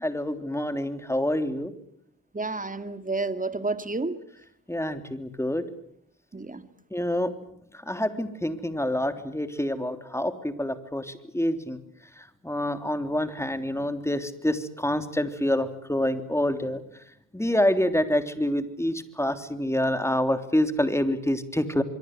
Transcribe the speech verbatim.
Hello, good morning. How are you? Yeah, I'm well. What about you? Yeah, I'm doing good. Yeah. You know, I have been thinking a lot lately about how people approach aging. Uh, on one hand, you know, there's this constant fear of growing older. The idea that actually with each passing year, our physical abilities decline.